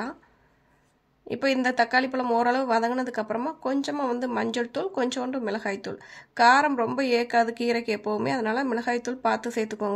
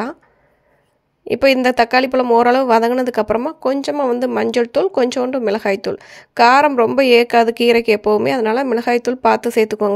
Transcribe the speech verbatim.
இப்போ இந்த தக்காளி பழம் ஓரளவு வதங்கினதுக்கப்புறமா கொஞ்சமாக வந்து மஞ்சள் தூள், கொஞ்சோண்டு மிளகாய்த்தூள். காரம் ரொம்ப ஏற்காது கீரைக்கு எப்போவுமே, அதனால் மிளகாய்த்தூள் பார்த்து சேர்த்துக்கோங்க.